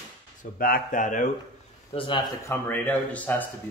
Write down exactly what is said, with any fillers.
So back that out. Doesn't have to come right out, just has to be